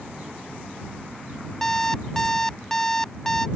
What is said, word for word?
(no speech)